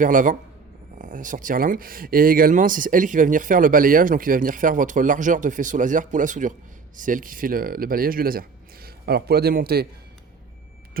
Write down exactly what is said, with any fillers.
vers l'avant, à sortir l'angle. Et également, c'est elle qui va venir faire le balayage, donc qui va venir faire votre largeur de faisceau laser pour la soudure. C'est elle qui fait le, le balayage du laser. Alors pour la démonter,